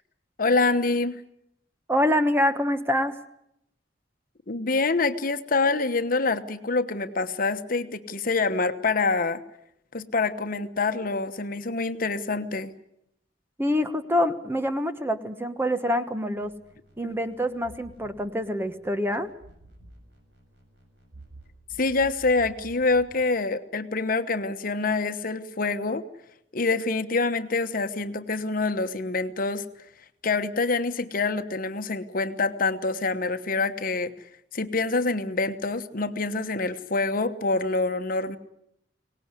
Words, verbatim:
Hola Andy, Hola amiga, ¿cómo estás? bien, aquí estaba leyendo el artículo que me pasaste y te quise llamar para, pues para comentarlo, se me hizo muy interesante. Sí, justo me llamó mucho la atención cuáles eran como los inventos más importantes de la historia. Sí, ya sé, aquí veo que el primero que menciona es el fuego y definitivamente, o sea, siento que es uno de los inventos que ahorita ya ni siquiera lo tenemos en cuenta tanto, o sea, me refiero a que si piensas en inventos, no piensas en el fuego por lo normal